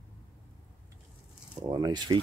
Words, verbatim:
Oh, a nice feature.